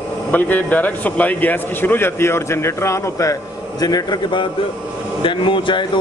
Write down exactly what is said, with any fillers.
बल्कि direct supply gas की शुरू हो जाती है और जनरेटर ऑन होता है। जनरेटर के बाद डेनमो चाहे तो